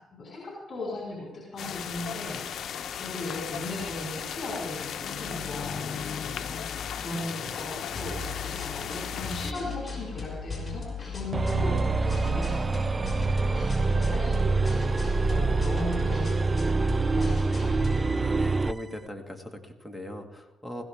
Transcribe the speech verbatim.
뭐 생각도 사실 못했던 부분인데 저도 이렇게 언니들은 캐치하고 있는 거 너무 좋아하고 시간을 훨씬 절약되면서 도움이 됐다니까 저도 기쁘네요. 어,